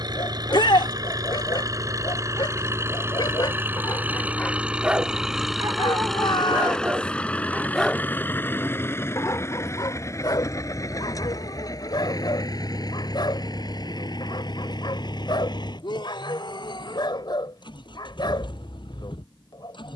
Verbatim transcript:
(no speech)